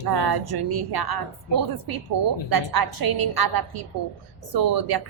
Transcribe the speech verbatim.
uh, Joinia Arts, all these people mm-hmm. that are training other people. So they're